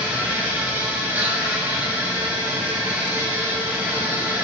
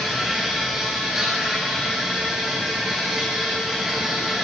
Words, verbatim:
(no speech)